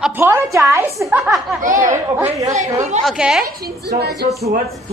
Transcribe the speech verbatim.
Apologize. Okay, okay, yes, sure. Okay. So, so towards.